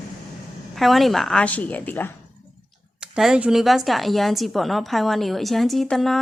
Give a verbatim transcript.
ဖိုင်ဝမ်နေမှာအားရှိရဲ့ဒီလားဒါကြောင့် universe ကအရန်ကြီးပေါ့နော်ဖိုင်ဝမ်နေကိုအရန်ကြီးတနာ